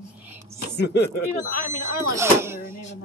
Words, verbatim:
Even I mean, I like lavender, and even